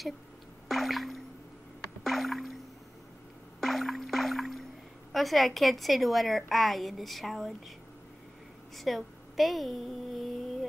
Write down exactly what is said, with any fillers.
Shit. Also, I can't say the letter I in this challenge. So, bye.